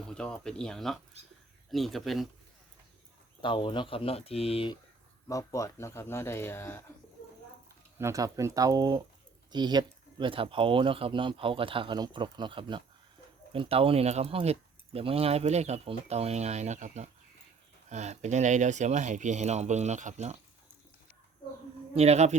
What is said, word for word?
ผมจะว่าเป็นเอียงเนาะอันนี้ก็เป็นเต่าเนาะครับเนาะที่บ่าวปอดนะครับเนาะได้อ่านะครับเป็นเตาที่เฮ็ดไว้ถ้าเผาเนาะครับเนาะเผากระทะขนมครกเนาะครับเนาะเป็นเตานี่นะครับเฮาเฮ็ดแบบง่ายๆไปเลยครับผมเตาง่ายๆนะครับเนาะอ่าเป็นจังได๋เดี๋ยวเสียมาให้พี่ให้น้องเบิ่งเนาะครับเนาะนี่แหละครับ